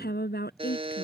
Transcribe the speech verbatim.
have about eight cups.